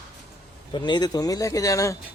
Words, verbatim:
ਪਰ ਨਹੀਂ ਤੇ ਤੂੰ ਵੀ ਲੈ ਕੇ ਜਾਣਾ।